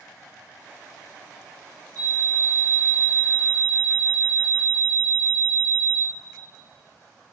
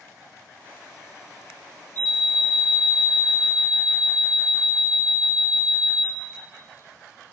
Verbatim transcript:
(no speech)